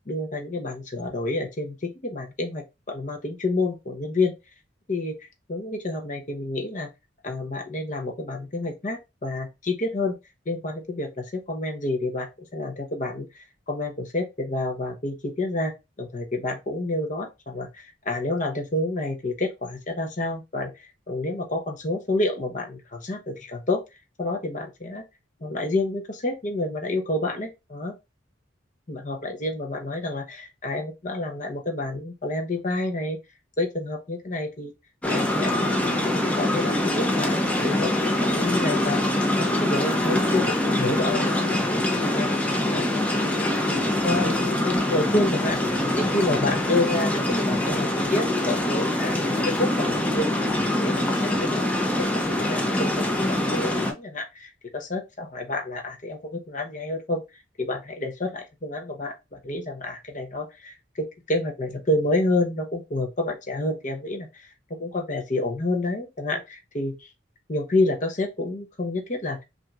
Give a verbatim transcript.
đưa ra những cái bản sửa đổi ở trên chính cái bản kế hoạch, gọi là, mang tính chuyên môn của nhân viên. Thì với những cái trường hợp này thì mình nghĩ là, à, bạn nên làm một cái bản kế hoạch khác và chi tiết hơn liên quan đến cái việc là sếp comment gì thì bạn cũng sẽ làm theo cái bản comment của sếp để vào và ghi chi tiết ra. Đồng thời thì bạn cũng nêu rõ rằng là, à, nếu làm theo phương hướng này thì kết quả sẽ ra sao và, ừm, nếu mà có con số, số liệu mà bạn khảo sát được thì càng tốt. Sau đó thì bạn sẽ họp lại riêng với các sếp, những người mà đã yêu cầu bạn ấy, đó. Bạn họp lại riêng và bạn nói rằng là, à, "Em đã làm lại một cái bản plan revise này, với trường hợp như thế này thì em thấy là mọi người đã biết là em phải làm như này và cái điều em thấy chưa hiểu rõ lắm." Đầu tiên chẳng hạn, thì khi mà bạn đưa ra một cái bản kế hoạch chi tiết có số tháng, kết thúc và nội dung chẳng hạn, thì các sếp sẽ hỏi bạn là "À, thế em có cái phương án gì hay hơn không?" Thì bạn hãy đề xuất lại cái phương án của bạn. Bạn nghĩ rằng là, à, cái này nó cái cái kế hoạch này nó tươi mới hơn, nó cũng phù hợp các bạn trẻ hơn thì em nghĩ là nó cũng có vẻ gì ổn hơn đấy, chẳng hạn. Thì nhiều khi là các sếp cũng không nhất thiết là